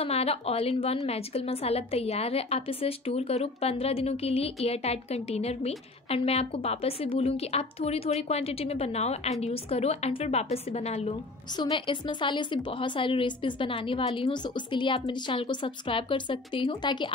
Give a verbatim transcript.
हमारा all in one magical मसाला तैयार है। आप इसे स्टोर करो पंद्रह दिनों के लिए एयर टाइट कंटेनर में। एंड मैं आपको वापस से बोलूँगी आप थोड़ी थोड़ी क्वांटिटी में बनाओ एंड यूज़ करो एंड फिर वापस से बना लो। सो so, मैं इस मसाले से बहुत सारी रेसिपीज बनाने वाली हूँ। सो so, उसके लिए आप मेरे चैनल को सब्सक्राइब कर सकते हो ताकि